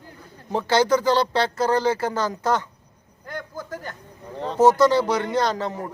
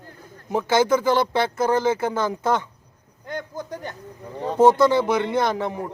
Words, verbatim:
मग काहीतरी त्याला पॅक करायला एखादा आणता. पोत नाही भरणी आणा मोठ.